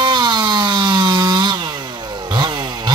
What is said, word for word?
(no speech)